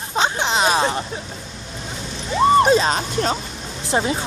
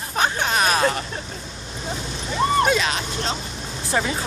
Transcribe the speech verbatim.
Fuck off. Oh yeah, you know, serving